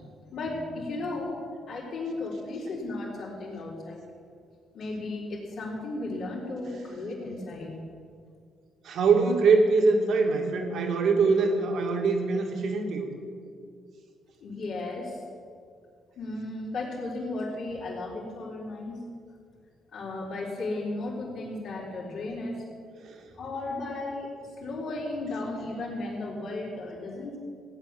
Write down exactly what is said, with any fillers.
But you know, I think uh, peace is not something outside. Maybe it's something we learn to create inside. How do you create peace inside, my friend? I already told you that uh, I already explained the situation to you. Yes, hmm, by choosing what we allow into our minds, uh, by saying no to things that uh, drain us, or by slowing down even when the world uh, doesn't.